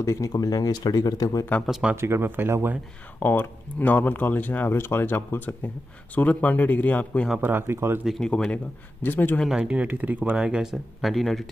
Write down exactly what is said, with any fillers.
देखने को मिल जाएंगे स्टडी करते हुए। कैंपस पाँच एकड़ में फैला हुआ है और नॉर्मल कॉलेज है, एवरेज कॉलेज आप बोल सकते हैं। सूरत पांडे डिग्री आपको यहाँ पर आखिरी कॉलेज देखने को मिलेगा, जिसमें जो है नाइनटीन एटी थ्री को बनाया गया है। Nineteen eighty